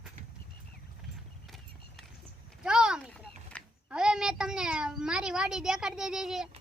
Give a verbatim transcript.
જો મિત્રો હવે મેં તમને મારી વાડી દેખાડી દીધી છે